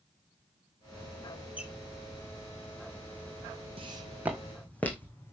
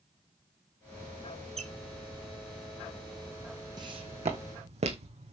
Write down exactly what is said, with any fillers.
(no speech)